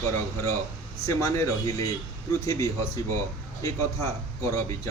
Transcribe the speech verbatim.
कर घर से माने रहिले पृथ्वी हसिब ए कथा कर विचार।